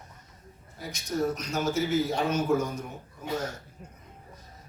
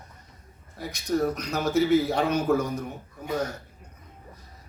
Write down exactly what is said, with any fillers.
Next நம்ம திருப்பி அரவணுக்குள்ளே வந்துடுவோம். ரொம்ப